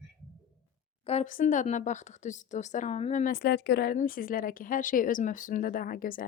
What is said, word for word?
Qarpızın dadına baxdıqca dostlar, amma mən məsləhət görərdim sizlərə ki, hər şey öz mövsümündə daha gözəldir.